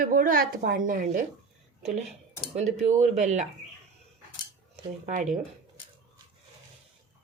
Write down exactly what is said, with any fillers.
ಬೋಡು ಆತು ಪಾಡ್ನ ಅಂಡು ತುಲೆ ಒಂದು ಪ್ಯೂರ್ ಬೆಲ್ಲ ಪಾಡ್ಯು